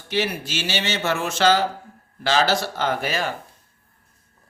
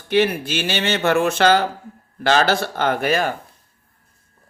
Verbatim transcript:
कि जीने में भरोसा ढाढ़स आ गया।